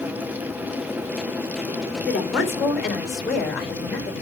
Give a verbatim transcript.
It's been a month full, and I swear I have nothing.